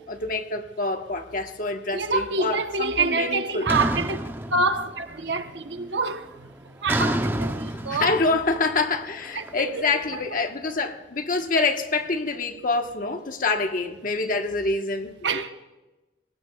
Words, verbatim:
or to make the uh, podcast so You know, interesting or people feel something energetic meaningful. after the coughs, but we are feeling no after the week I off. don't exactly be- I- because uh, because we are expecting the week off, no, to start again. Maybe that is the reason.